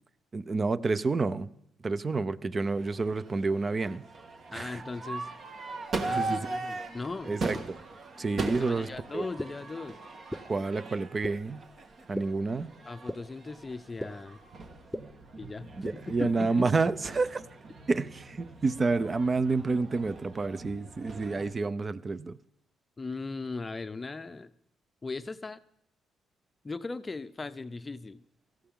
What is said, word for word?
No, tres uno, tres uno, porque yo no, yo solo respondí una bien. Ah, entonces. Sí, sí, sí. No. Exacto. Sí, No, solo ya lleva respondí. dos, ya lleva dos. ¿Cuál? ¿A cuál le pegué? ¿A ninguna? A fotosíntesis y a. Y ya. Ya, ya nada más. Está verdad. Más bien pregúnteme otra para ver si, si, si ahí sí vamos al tres dos. Mm, a ver, una. Uy, esta está. Yo creo que fácil, difícil.